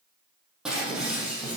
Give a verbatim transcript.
(no speech)